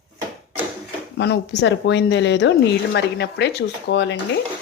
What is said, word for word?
మనం ఉప్పు సరిపోయిందో లేదో నీళ్ళు మరిగినప్పుడే చూసుకోవాలండి.